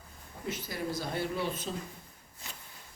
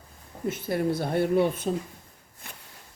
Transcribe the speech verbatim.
Müşterimize hayırlı olsun.